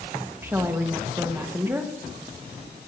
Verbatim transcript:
Shall I ring for a messenger?